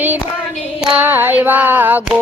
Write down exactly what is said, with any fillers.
આવ્યા